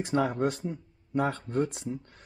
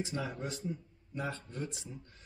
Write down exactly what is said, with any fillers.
Nach Würsten, nach Würzen